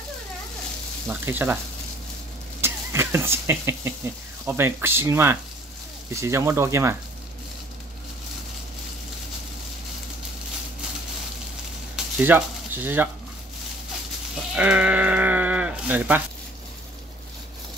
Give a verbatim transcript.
那开车了，个这，我被熏嘛，就是叫么多嘅嘛。睡觉，睡睡觉。呃，那就吧。